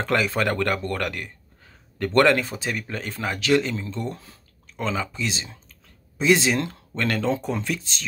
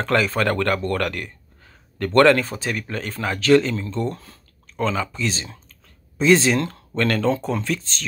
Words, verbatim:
clarify that with that brother there. The brother need for tell people if not jail him and go or not prison. Prison, when they don't convict you.